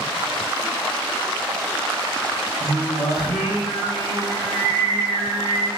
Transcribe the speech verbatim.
(no speech)